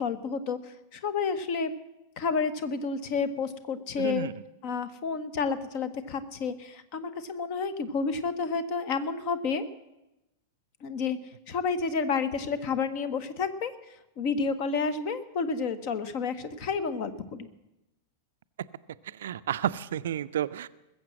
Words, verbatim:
গল্প হতো। সবাই আসলে খাবারের ছবি তুলছে, পোস্ট করছে, হুম, হুম। আ ফোন চালাতে, চালাতে খাচ্ছে। আমার কাছে মনে হয় কি ভবিষ্যতে হয়তো এমন হবে যে সবাই যে যার বাড়িতে আসলে খাবার নিয়ে বসে থাকবে, ভিডিও কলে আসবে, বলবে যে, "চলো সবাই একসাথে খাই এবং গল্প করি।" আপনি তো